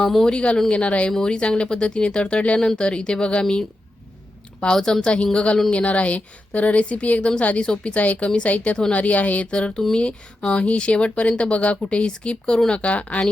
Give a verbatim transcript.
मोहरी घालून घेणार आहे। मोहरी चांगल्या पद्धतीने तडतडल्यानंतर इथे बघा मी पाव चमचा हिंग घालून घेणार आहे। तर रेसिपी एकदम साधी सोपीच आहे, कमी साहित्यात होणारी आहे। तर तुम्ही ही शेवटपर्यंत बघा, कुठेही स्किप करू नका आणि